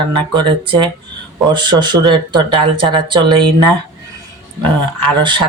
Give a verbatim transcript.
রান্না করেছে। ওর শ্বশুরের তো ডাল ছাড়া চলেই না, আরও